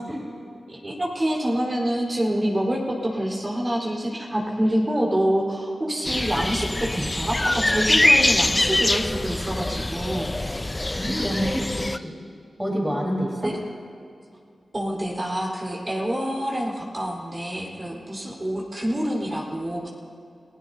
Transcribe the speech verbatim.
이렇게 정하면은 지금 우리 먹을 것도 벌써 하나, 둘, 셋. 아, 그리고 너 혹시 양식도 괜찮아? 아까 제주도에는 양식 이럴 수도 있어가지고. 어디 뭐 아는 데 있어? 네. 어, 내가 그 애월에는 가까운데 그 무슨 오, 그무름이라고